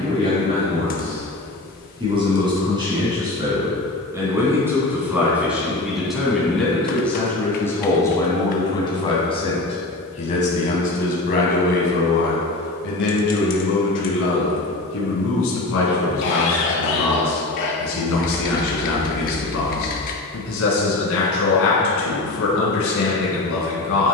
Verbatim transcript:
The young man was. He was a most conscientious fellow, and when he took to fly fishing, he determined never to exaggerate his hauls by more than twenty-five percent. He lets the youngsters brag away for a while, and then during a momentary lull, he removes the pipe from his mouth and laughs as he knocks the ashes out against the bars. He possesses a natural aptitude for understanding and loving God.